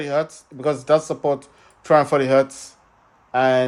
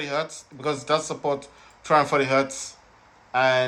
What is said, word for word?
Hertz because it does support two hundred forty hertz and